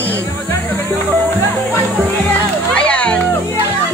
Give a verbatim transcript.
Ayan.